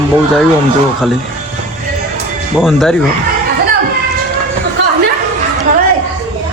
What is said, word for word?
બહુ જ આવ્યું આમ જુઓ ખાલી બહુ અંધાર્યું.